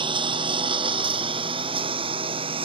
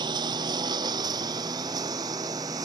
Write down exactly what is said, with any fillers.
(no speech)